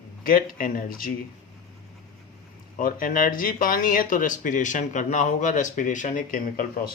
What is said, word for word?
Get energy, और energy पानी है तो रेस्पिरेशन करना होगा। रेस्पिरेशन एक केमिकल प्रोसेस